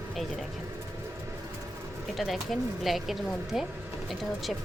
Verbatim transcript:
এই যে দেখেন, এটা দেখেন ব্ল্যাকের মধ্যে, এটা হচ্ছে